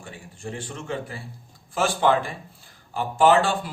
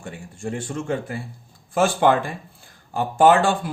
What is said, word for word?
करेंगे। तो चलिए शुरू करते हैं। फर्स्ट पार्ट है अ पार्ट ऑफ